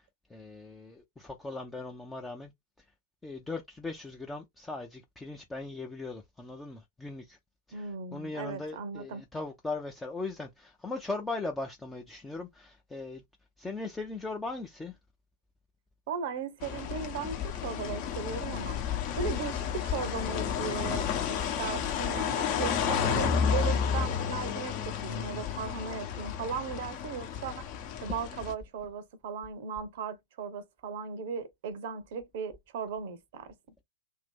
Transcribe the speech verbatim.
Ee, ufak olan ben olmama rağmen e, dört yüz beş yüz gram sadece pirinç ben yiyebiliyordum. Anladın mı? Günlük. Onun Hmm, yanında evet anladım. e, tavuklar vesaire. O yüzden ama çorbayla başlamayı düşünüyorum. Ee, senin en sevdiğin çorba hangisi? Valla en sevdiğim ben bütün çorbaları seviyorum ama böyle değişik bir çorba mı yapıyor? Mesela pirinçten börekten mercimek yapıyorsun ya da tarhana yapıyorsun falan mı dersin yoksa işte bal kabağı çorbası falan, mantar çorbası falan gibi egzantrik bir çorba mı istersin?